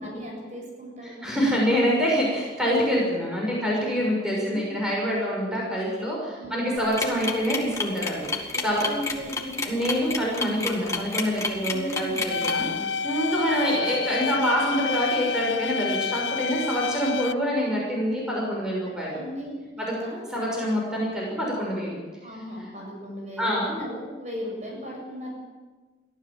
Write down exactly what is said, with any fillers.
Money ఎంత తీసుకుంటారు? నేనైతే కల్ట్‌కెళ్తున్నాను. అంటే కల్ట్‌కి మీకు తెలిసిందే ఇక్కడ హైదరాబాద్‌లో ఉంటా కల్ట్‌లో మనకి సంవత్సరం అయితేనే తీసుకుంటారండి. సవ నేను కల్ట్ మణికొండ, మణికొండ దగ్గరలో ఉండే కల్ట్‌కెళ్తున్నా. ఇంకా మనం ఎ ఇంకా పాసుంటది కాబట్టి ఏ కల్ట్‌కైనా వెళ్ళొచ్చు. కాకపోతే ఏంటంటే సంవత్సరం పొడుగున నేను కట్టింది పదకొండు వేల రూపాయలు. ఎన్ని? పదక్ ఎంత? సంవత్సరం మొత్తానికి కలిపి పదకొండు వేలు. ఆహా! పదకొండు వేలు ఆ! అంటే నెలకొక వెయ్యి రూపాయలు పడుతుందా?